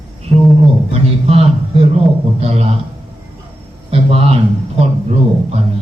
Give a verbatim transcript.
สู่โลกพระนิพพานคือโลกอุตตระไปบ้านพ้นโลกพระ